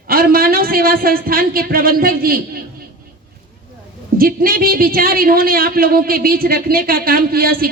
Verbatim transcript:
और मानव सेवा संस्थान के प्रबंधक जी, जितने भी विचार इन्होंने आप लोगों के बीच रखने का काम किया,